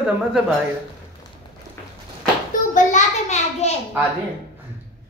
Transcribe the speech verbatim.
מה זה בעיה? טוב, בלעת מהגן. עדין.